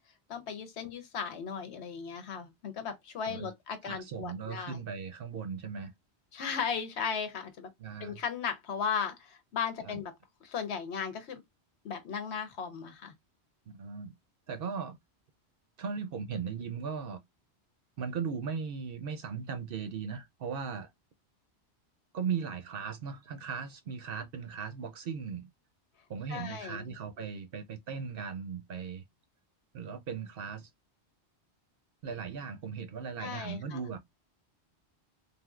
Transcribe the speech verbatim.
ต้องไปยืดเส้นยืดสายหน่อย อะไรอย่างเงี้ยค่ะ มันก็แบบช่วยลดอากสะารปวดไดสมแล้วก็ขึ้นไ้ ปข้างบนใช่ไหม? ใช่ ใช่ค่ะ อาจจะแบบอเป็นา ขั้นหนัก เพราะว่าบ้านจะครเปั็นแบ บ ส่วนใหญ่งานก็คือแบบนั่งหน้าคอมอะค่ะ อา แต่ก็ เท่าที่ผมเห็นในยิมก็ มันก็ดูไม่ ไม่ซ้ำจำเจดีนะ เพราะว่า ก็มีหลาย คลาส เนาะ ทั้ง คลาส มี คลาส เป็น คลาส บ็อกซิง ผมก็ใชเห็นมี คลาส ที่่ เขาไป ไป ไปเต้นกัน ไป หรือว่าเป็น คลาส หลาย ๆ อย่าง ผมเห็นว่าหใชล่าย ๆ อย่างมันก็ค่ดูะ แบบ